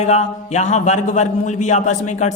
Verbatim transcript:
यहाँ वर्ग वर्गमूल भी आपस में कट